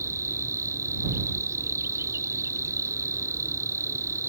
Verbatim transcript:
(no speech)